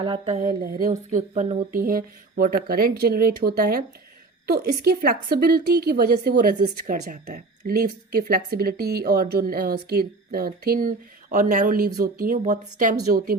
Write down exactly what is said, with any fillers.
आता है, लहरें उसकी उत्पन्न होती हैं, वाटर करंट जनरेट होता है, तो इसकी फ्लेक्सिबिलिटी की वजह से वो रेजिस्ट कर जाता है। लीव्स की फ्लेक्सिबिलिटी और जो उसकी थिन और नैरो लीव्स होती हैं, बहुत स्टेम्स जो होती हैं